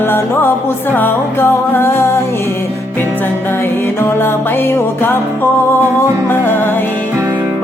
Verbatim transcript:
ละน้อผู้สาวเก่าเอ้ยเป็นจังใดโนละไปอยู่กับคนใหม่